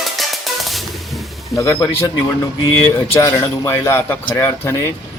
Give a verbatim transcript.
नगर परिषद निवडणुकीच्या रणधुमाळीला आता खऱ्या अर्थाने